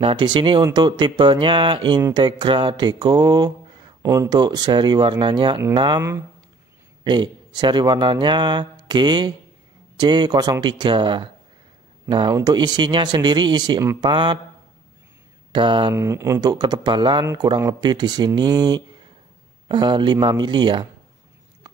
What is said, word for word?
Nah, di sini untuk tipenya Integra Deco, untuk seri warnanya enam, eh seri warnanya G C nol tiga. Nah, untuk isinya sendiri isi empat, dan untuk ketebalan kurang lebih di sini eh, lima mili ya.